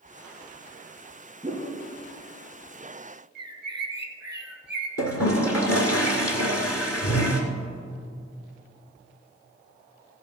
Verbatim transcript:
(no speech)